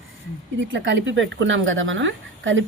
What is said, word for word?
ఇది ఇట్లా కలిపి పెట్టుకున్నాం కదా మనం కలిపి